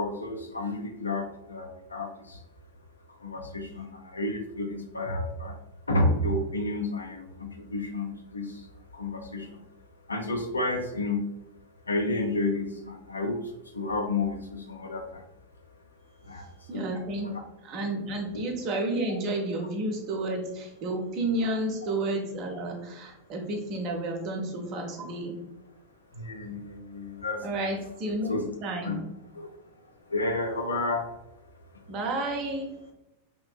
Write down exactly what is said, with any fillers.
Also, so I'm really glad that we have this conversation, and I really feel inspired by your opinions and your contribution to this conversation. And it was quite, you know, I really enjoyed this, and I hope to have more with you some other time. Uh, so Yeah, yeah, thank and and you too. I really enjoyed your views towards your opinions towards uh everything that we have done so far today. yeah, yeah, yeah, that's All right, nice. till So, next time. yeah, bye bye. Bye.